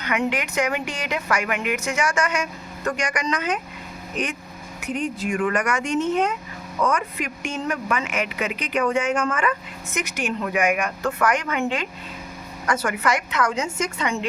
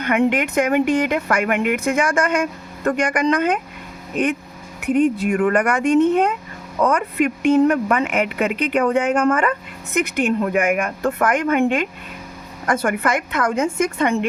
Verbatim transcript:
Hundred seventy eight है, five hundred से ज़्यादा है, तो क्या करना है, ये थ्री जीरो लगा देनी है और फिफ्टीन में वन ऐड करके क्या हो जाएगा हमारा सिक्सटीन हो जाएगा। तो five hundred sorry five thousand six hundred